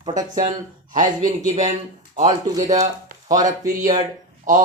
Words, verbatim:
protection has been given altogether for a period